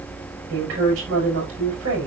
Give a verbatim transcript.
He encouraged Mother not to be afraid.